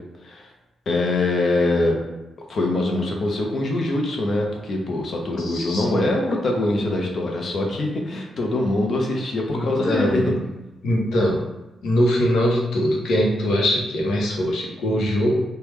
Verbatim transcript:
É, foi mais ou menos o que aconteceu com o Jujutsu, né? Porque, pô, o Satoru Gojo não é o protagonista da história, só que todo mundo assistia por causa Então, dele. então, no final de tudo, quem é que tu acha que é mais forte? Gojo